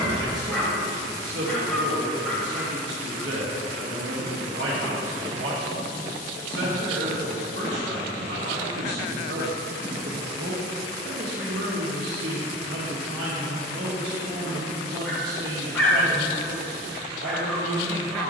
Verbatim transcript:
I